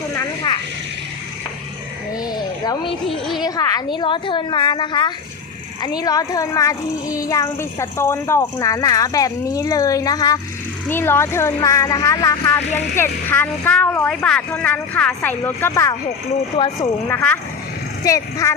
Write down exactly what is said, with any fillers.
เท่านั้นค่ะนี่แล้วมี ที อี ค่ะอันนี้ล้อเทิร์นมานะคะอันนี้ล้อเทิร์นมา ที อี ยางบิดสโตนดอกหนาๆแบบนี้เลยนะคะนี่ล้อเทิร์นมานะคะราคาเพียง เจ็ดพันเก้าร้อย บาทเท่านั้นค่ะใส่รถกระบะหกรูตัวสูงนะคะ เจ็ดพัน